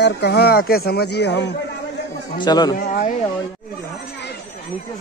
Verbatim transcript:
यार कहाँ आके समझिए हम चलो ना आए और नीचे